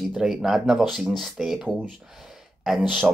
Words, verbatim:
Right, and I'd never seen Staples in some